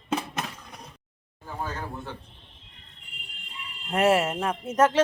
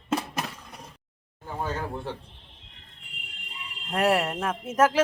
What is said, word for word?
হ্যাঁ নাতনি থাকলে